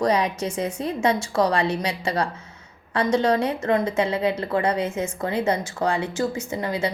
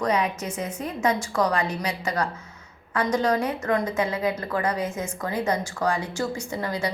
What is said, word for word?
ఉప్పు యాడ్ చేసేసి దంచుకోవాలి మెత్తగా. అందులోనే రెండు తెల్లగడ్డలు కూడా వేసేసుకొని దంచుకోవాలి. చూపిస్తున్న విధంగా